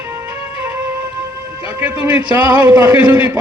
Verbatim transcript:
যাকে তুমি চাও তাকে যদি